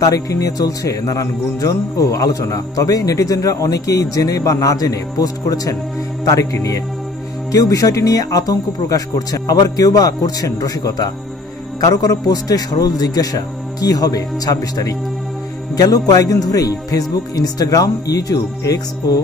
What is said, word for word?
তারিখটি নিয়ে চলছে নানান গুঞ্জন ও আলোচনা। তবে নেটিজেনরা অনেকেই জেনে বা না জেনে পোস্ট করেছেন তারিখটি নিয়ে। কেউ বিষয়টি নিয়ে আতঙ্ক প্রকাশ করছেন, আবার কেউ বা করছেন রসিকতা। কারো কারো পোস্টে সরল জিজ্ঞাসা, কি হবে ছাব্বিশ তারিখ? গেল কয়েকদিন ধরেই ফেসবুক, ইনস্টাগ্রাম, ইউটিউব, এক্স ও